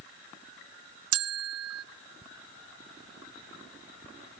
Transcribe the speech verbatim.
(no speech)